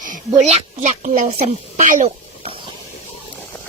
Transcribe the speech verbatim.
Bulaklak ng sampalok.